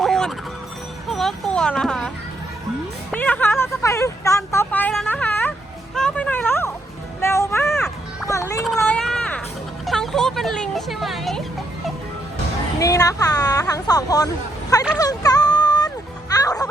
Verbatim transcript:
ปูนเพราะว่ากลัวนะคะนี่นะคะเราจะไปด่านต่อไปแล้วนะคะเข้าไปไหนแล้วเร็วมากเหมือนลิงเลยอ่ะทั้งคู่เป็นลิงใช่ไหมนี่นะคะทั้งสองคนใครจะถึงก่อนอ้าว